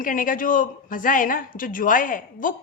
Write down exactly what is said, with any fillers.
करने का जो मज़ा है ना, जो जॉय है, वो